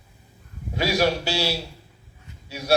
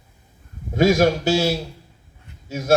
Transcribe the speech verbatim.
Reason being is that